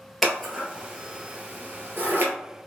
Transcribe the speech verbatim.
(no speech)